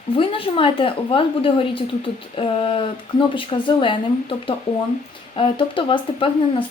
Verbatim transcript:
Ви нажимаєте, у вас буде горіти тут, тут е, кнопочка зеленим, тобто on, е, тобто вас тепер на